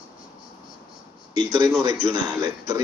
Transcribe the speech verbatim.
Il treno regionale